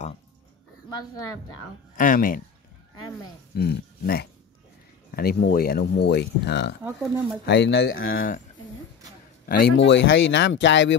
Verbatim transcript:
ព្រះអង្គបានស្នាព្រះអង្គអាមែនអាមែនណែអានេះមួយអានោះមួយហើយនៅអាអានេះមួយហើយណាមិនចាយវា